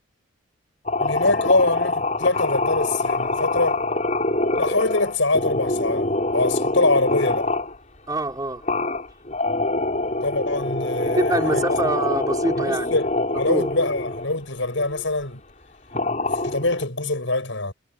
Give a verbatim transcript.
من هناك اه انا كنت طلعت الغردقه بس من فتره. لا، حوالي ثلاث ساعات اربع ساعات، بس كنت طالع عربيه بقى. اه اه. طبعا بتبقى آه، رحت. المسافة بسيطة بص، يعني على حلاوه طول. بقى حلاوه الغردقه مثلا في طبيعه الجزر بتاعتها يعني.